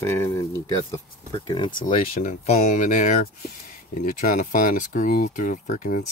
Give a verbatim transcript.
And then you got the freaking insulation and foam in there, and you're trying to find the screw through the freaking